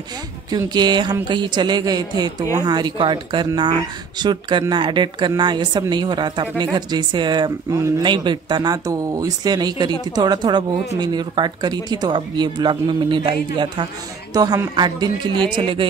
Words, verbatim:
क्योंकि हम कहीं चले गए थे तो वहाँ रिकॉर्ड करना, शूट करना, एडिट करना ये सब नहीं हो रहा था। अपने घर जैसे नहीं बैठता ना, तो इसलिए नहीं करी थी। थोड़ा थोड़ा बहुत मैंने रिकॉर्ड करी थी, तो अब ये ब्लॉग में मैंने डाल दिया था। तो हम आठ दिन के लिए चले गए